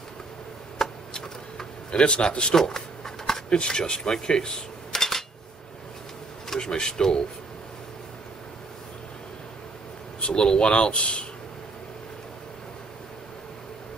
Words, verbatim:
And it's not the stove. It's just my case. There's my stove. It's a little one ounce